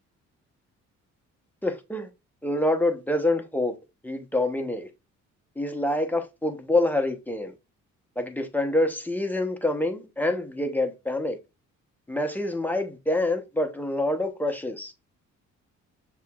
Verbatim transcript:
Ronaldo doesn't hope, he dominates. He's like a football hurricane. Like defender sees him coming and they get panic. Messi's might dance, but Ronaldo crushes.